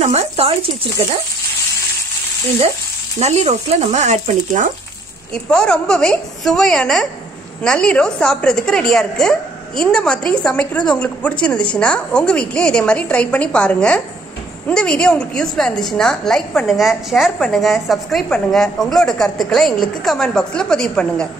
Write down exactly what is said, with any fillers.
நம்ம தாளிச்சு வச்சிருக்கத இந்த நல்லி ரோஸ்ட்ல நம்ம ஆட் பண்ணிக்கலாம். இப்போ ரொம்பவே சுவையான நல்லி ரோஸ்ட் சாப்பிட்றதுக்கு ரெடியா இருக்கு. இந்த மாதிரி சமைக்கிறது உங்களுக்கு பிடிச்சிருந்துச்சுன்னா உங்க வீட்லயே இதே மாதிரி ட்ரை பண்ணி பாருங்க. இந்த வீடியோ உங்களுக்கு யூஸ்ஃபுல்லா இருந்துச்சுன்னா லைக் பண்ணுங்க, ஷேர் பண்ணுங்க, சப்ஸ்கிரைப் பண்ணுங்க. உங்களோட கருத்துக்களை எங்களுக்கு கமெண்ட் பாக்ஸ்ல பதிவு பண்ணுங்க.